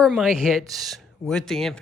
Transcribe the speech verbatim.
my hits with the information.